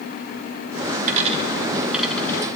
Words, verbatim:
(no speech)